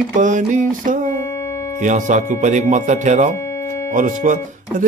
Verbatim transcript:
पनी सा, यहाँ सा के ऊपर एक मात्रा ठहराओ और उसके बाद